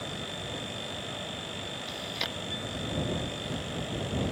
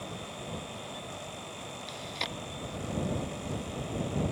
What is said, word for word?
(no speech)